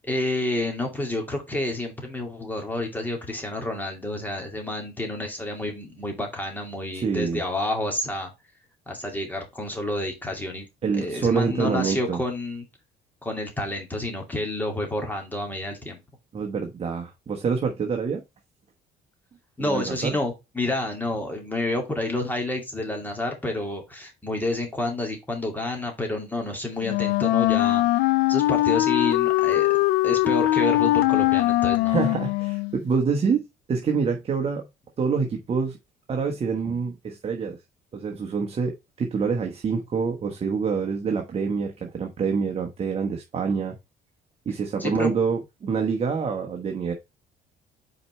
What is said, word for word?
Eh, no, pues yo creo que siempre mi jugador favorito ha sido Cristiano Ronaldo. O sea, ese man tiene una historia muy, muy bacana, muy desde Sí, abajo hasta, hasta llegar con solo dedicación. Y el eh, ese solo man no nació entrenamiento, con, con el talento, sino que él lo fue forjando a medida del tiempo. no es verdad. ¿Vos tenés los partidos de Arabia? ¿Del No, eso sí Al-Nassr? no. Mira, no, me veo por ahí los highlights del Al-Nassr, pero muy de vez en cuando, así cuando gana, pero no, no estoy muy atento, no, ya esos partidos sí eh, es peor que ver fútbol colombiano, entonces no. ¿Vos decís? Es que mira que ahora todos los equipos árabes tienen estrellas. O sea, en sus once titulares hay cinco o seis jugadores de la Premier, que antes eran Premier o antes eran de España. Y se está Sí, pero formando una liga de nivel.